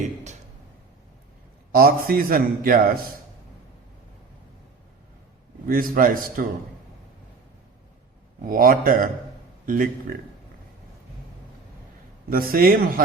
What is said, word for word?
oxygen gas gives rise to water liquid. The same